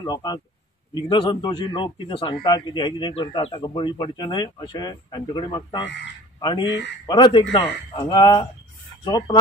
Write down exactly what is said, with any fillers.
लोकांक विघ्न संतोशी लोक कितें सांगता कितें हे कितें करता ताका बळी पडचे न्हय अशें तांचे कडेन मागता। आनी परत एकदां हांगा जो